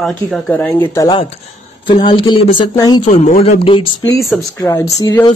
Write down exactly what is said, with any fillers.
बाकी का कराएंगे तलाक। फिलहाल के लिए बस इतना ही। For more updates please subscribe serial